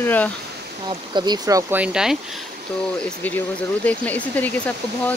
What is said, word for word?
आप कभी frock point आएँ तो इस वीडियो को ज़रूर देखना। इसी तरीके से आपको बहुत